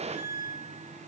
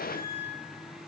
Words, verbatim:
(no speech)